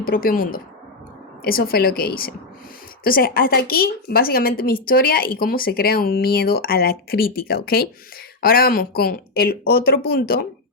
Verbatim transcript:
propio mundo. Eso fue lo que hice. Entonces, hasta aquí, básicamente mi historia y cómo se crea un miedo a la crítica, ¿ok? Ahora vamos con el otro punto,